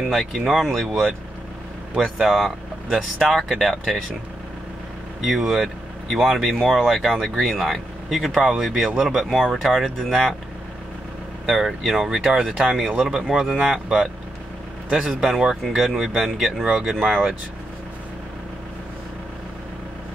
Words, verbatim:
like you normally would with uh, the stock adaptation. You would you want to be more like on the green line. You could probably be a little bit more retarded than that, or you know, retard the timing a little bit more than that, but this has been working good and we've been getting real good mileage.